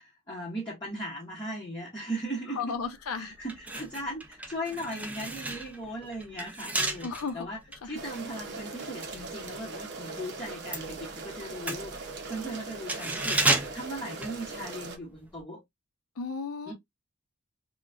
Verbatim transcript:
เอ่อ มีแต่ปัญหามาให้ อย่างเงี้ย อ๋อ ค่ะ อาจารย์ช่วยหน่อย อย่างงั้น อย่างงี้ อย่างโน้น อะไรอย่างเงี้ยค่ะ เออ อ๋อ แต่ว่าค่ที่ะ เติมพลังเป็นพิเศษจริง ๆ แล้วแบบว่าเหมือนรู้ใจกัน เด็ก ๆ เขาก็จะรู้ เพื่อน ๆ ก็จะรู้กัน ก็คือถ้าเมื่อไหร่ที่มี challenge อยู่บนโต๊ะ อ๋อ อือ